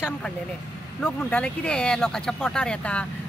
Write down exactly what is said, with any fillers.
काम काडलेले. लोक म्हणटाले कितें लोकांच्या पोटार येता,